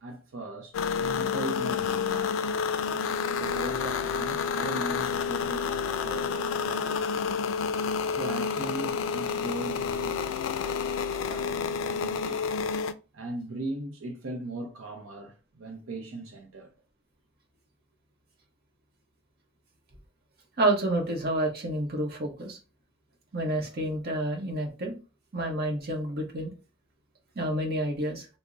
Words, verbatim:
At first, I told my mom that it was the time I might regret after learning. So actually, she slowed down, started practicing, and dreams it felt more calmer when patience entered. I also notice how action improve focus. When I stayed uh, inactive, my mind jumped between uh, many ideas.